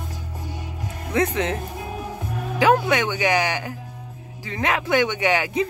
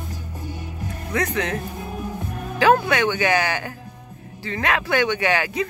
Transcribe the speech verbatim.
Listen, don't play with God. Do not play with God. Give